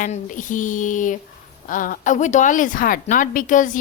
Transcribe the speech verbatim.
and he uh, with all his heart, not because